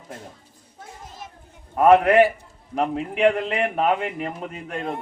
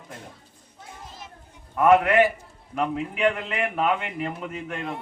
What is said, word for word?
ಆದ್ರೆ ನಮ್ಮ ಇಂಡಿಯಾದಲ್ಲೇ ನಾವೇ ನೆಮ್ಮದಿಯಿಂದ ಇರೋದು.